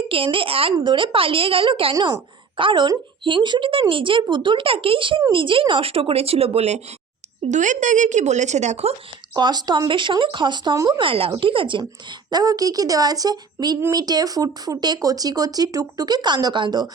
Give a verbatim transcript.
কেঁদে এক দৌড়ে পালিয়ে গেল কেন? কারণ হিংসুটে তার নিজের পুতুলটাকেই সে নিজেই নষ্ট করেছিল বলে। দুয়ের দাগের কি বলেছে দেখো, কস্তম্ভের সঙ্গে খস্তম্ভ মেলাও। ঠিক আছে, দেখো কী কী দেওয়া আছে। মিটমিটে ফুটফুটে কচি কচি টুকটুকে কাঁদো কাঁদো।